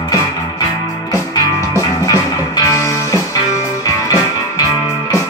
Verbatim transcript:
(no speech)